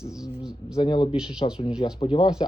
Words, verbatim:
зайняло більше часу, ніж я сподівався,